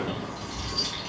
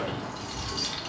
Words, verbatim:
(no speech)